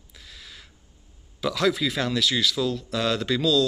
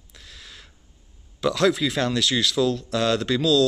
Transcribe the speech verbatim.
But hopefully you found this useful. Uh, there'll be more